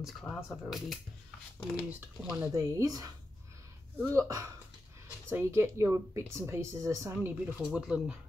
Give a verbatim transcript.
class. I've already used one of these. Ugh. So you get your bits and pieces. There's so many beautiful woodland